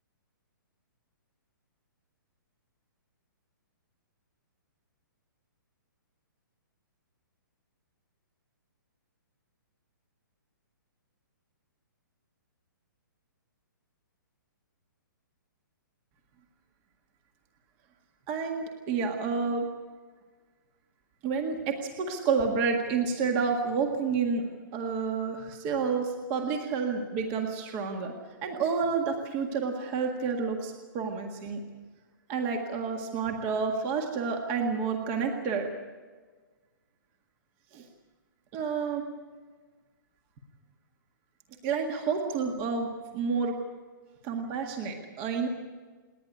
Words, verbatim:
And yeah, uh, when experts collaborate instead of working in uh, silos, public health becomes stronger. And overall, the future of healthcare looks promising. I like uh, smarter, faster, and more connected. Uh, and hopeful, uh, more compassionate. Uh, in